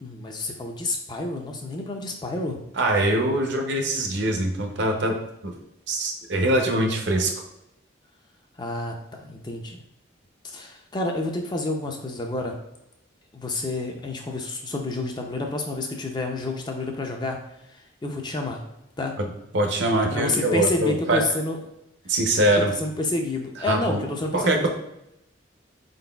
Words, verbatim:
Hum, Mas você falou de Spyro? Nossa, eu nem lembrava de Spyro. Ah, eu joguei esses dias, então tá, tá é relativamente fresco. Ah, tá, entendi. Cara, eu vou ter que fazer algumas coisas agora. Você, a gente conversou sobre o jogo de tabuleiro. A próxima vez que eu tiver um jogo de tabuleiro pra jogar, eu vou te chamar, tá? Pode pode chamar que Pra eu, você eu, perceber que eu, eu tô vai, sendo, que eu tô sincero. sendo perseguido. É, Ah, não, que eu tô sendo qualquer, perseguido.